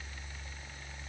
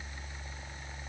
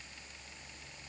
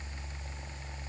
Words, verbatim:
(no speech)